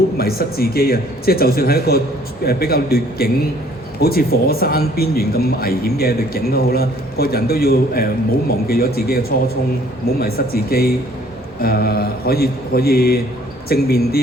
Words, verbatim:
迷失自己啊！即係就算喺一個誒比較劣境，好似火山邊緣咁危險嘅劣境都好啦，個人都要誒唔好忘記咗自己嘅初衷，唔好迷失自己，誒、呃、可以可以正面啲。